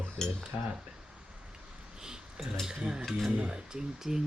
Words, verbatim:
เกินคาดอร่อยจริงๆอร่อยจริงๆ